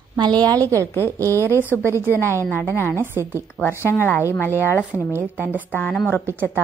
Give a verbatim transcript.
മലയാളികൾക്ക് ഏറെ സുപരിചിതനായ നടനാണ് സിദ്ദിഖ്. വർഷങ്ങളായി മലയാള സിനിമയിൽ തന്റെ സ്ഥാനമുറപ്പിച്ച